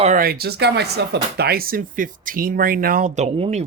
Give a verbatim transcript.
All right, just got myself a Dyson fifteen right now. The only